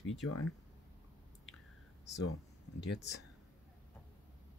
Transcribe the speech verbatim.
Video an. So, und jetzt